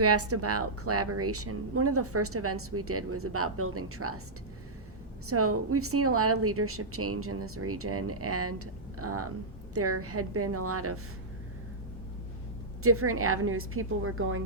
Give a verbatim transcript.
You asked about collaboration. One of the first events we did was about building trust. So we've seen a lot of leadership change in this region, and um, there had been a lot of different avenues people were going